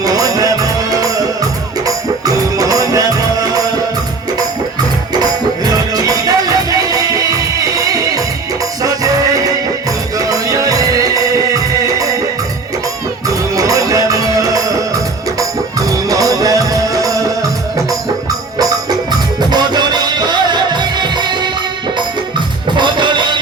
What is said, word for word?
(no speech)